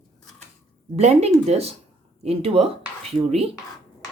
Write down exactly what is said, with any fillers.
blending this into a puree.